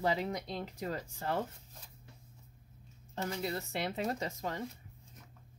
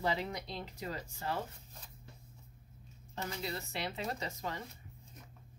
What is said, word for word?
letting the ink do itself. I'm going to do the same thing with this one.